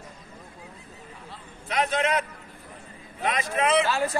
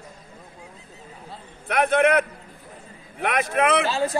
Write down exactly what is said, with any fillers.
चल जोरात, last round.